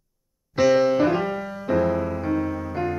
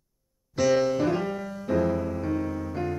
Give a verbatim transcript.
(no speech)